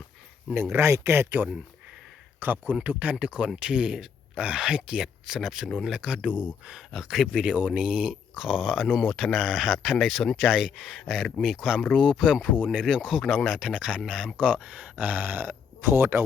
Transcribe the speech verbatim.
หนึ่งไร่แก้จนขอบคุณทุกท่านทุกคนที่ให้เกียรติสนับสนุนและก็ดูคลิปวิดีโอนี้ขออนุโมทนาหากท่านใดสนใจมีความรู้เพิ่มพูนในเรื่องโคกหนองนาธนาคารน้ำก็โพสต์เอา